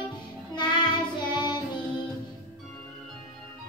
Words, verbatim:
na ziemi.